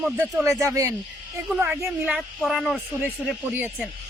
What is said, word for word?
মধ্যে চলে যাবেন, এগুলো আগে মিলাদ পড়ানোর সুরে সুরে পড়িয়েছেন।